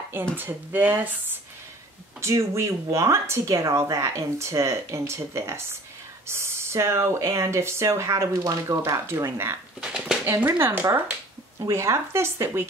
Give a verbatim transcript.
into this? Do we want to get all that into, into this? So, and if so, how do we want to go about doing that? And remember, we have this that we